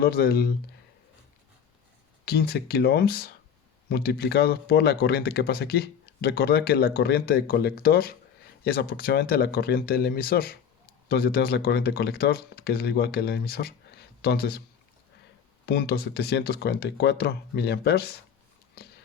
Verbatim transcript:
del quince kiloohms multiplicado por la corriente que pasa aquí. Recordad que la corriente de colector es aproximadamente la corriente del emisor. Entonces ya tenemos la corriente de colector, que es igual que el emisor. Entonces, punto setecientos cuarenta y cuatro miliamperes